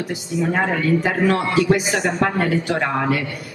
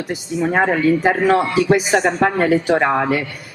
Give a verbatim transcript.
testimoniare all'interno di questa campagna elettorale.